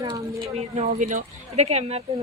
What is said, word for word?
രാമരവി നോവലോ ഇതൊക്കെ M R P